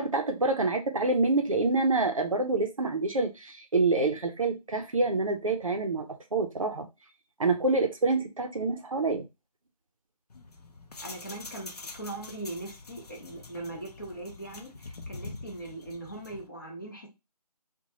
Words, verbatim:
بتاعتِك بركة، أنا عايزة أتعلّم منِّك، لإن أنا برضه لسه ما عنديش ال ال الخلفية الكافية إن أنا إزاي أتعامل مع الأطفال صراحة. أنا كل الexperience بتاعتي من الناس حواليّا. أنا كمان كان طول عمري نِفْسي ال لمّا جِبت ولاد يعني، كان نِفْسي إن ال إن هم يبقوا عاملين حس